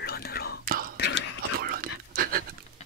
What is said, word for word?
본론으로 아, 들어가요. 아, 본론이야?